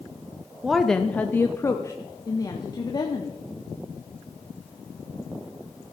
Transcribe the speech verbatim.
Why then had they approached in the attitude of enmity?